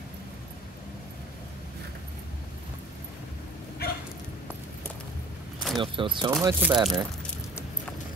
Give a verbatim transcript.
You'll feel so much better